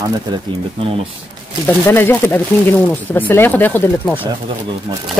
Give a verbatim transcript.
عامله ثلاثين ب اتنين ونص. البندانه دي هتبقى ب اتنين جنيه ونص، بس اللي هياخد هياخد ال اتناشر. هياخد هياخد ال اتناشر.